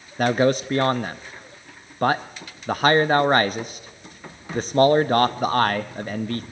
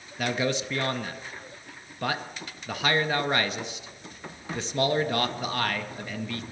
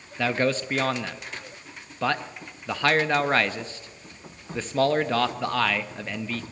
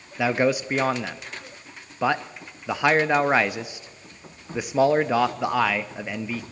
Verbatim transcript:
thou goest beyond them. But the higher thou risest, the smaller doth the eye of envy